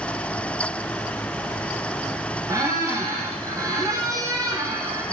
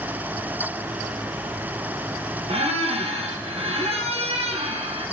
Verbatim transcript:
(no speech)